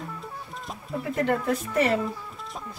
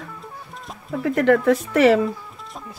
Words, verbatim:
Tapi tidak terstem.